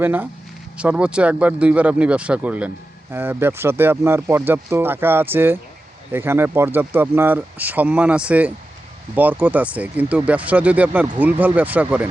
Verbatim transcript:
না সর্বোচ্চ একবার দুইবার আপনি ব্যবসা করলেন, ব্যবসাতে আপনার পর্যাপ্ত টাকা আছে, এখানে পর্যাপ্ত আপনার সম্মান আছে, বরকত আছে। কিন্তু ব্যবসা যদি আপনার ভুলভাল ব্যবসা করেন